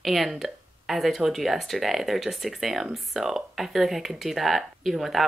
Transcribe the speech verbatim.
And as I told you yesterday, they're just exams, so I feel like I could do that even without